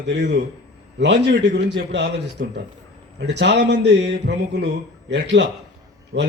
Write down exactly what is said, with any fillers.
తెలీదు. లాంజివిటీ గురించి ఎప్పుడు ఆలోచిస్తుంటాను. అంటే చాలామంది ప్రముఖులు ఎట్లా వాళ్ళ